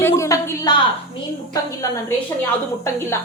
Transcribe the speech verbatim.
ಮುಟ್ಟಂಗಿಲ್ಲ, ನೀನ್ ಮುಟ್ಟಂಗಿಲ್ಲ, ನನ್ನ ರೇಷನ್ ಯಾವ್ದು ಮುಟ್ಟಂಗಿಲ್ಲ.